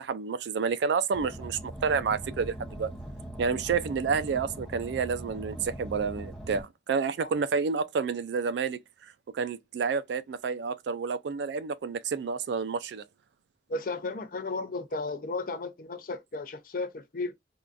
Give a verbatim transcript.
انسحب من ماتش الزمالك. انا اصلا مش مش مقتنع مع الفكره دي لحد دلوقتي، يعني مش شايف ان الاهلي اصلا كان ليه لازمه انه ينسحب ولا بتاع. كان احنا كنا فايقين اكتر من الزمالك، وكان اللعيبه بتاعتنا فايقه اكتر، ولو كنا لعبنا كنا كسبنا اصلا الماتش ده. بس هفهمك حاجه برضه، انت دلوقتي عملت لنفسك شخصيه في الفيل